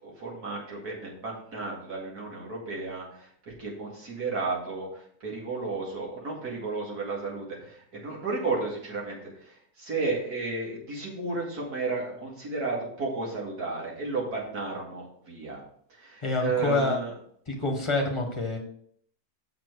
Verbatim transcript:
formaggio venne bannato dall'Unione Europea perché considerato pericoloso, non pericoloso per la salute, e non, non ricordo sinceramente se eh, di sicuro insomma era considerato poco salutare e lo bannarono via. E ancora Eh, ti confermo che